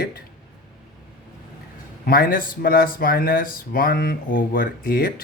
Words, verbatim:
eight minus plus minus one over eight